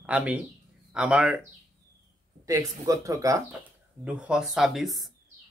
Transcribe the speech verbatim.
আমি আমাৰ টেক্সট বুকত থকা দুশ ছাব্বিছ